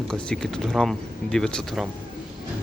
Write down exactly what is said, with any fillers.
Стільки тут грам? дев'ятсот грам.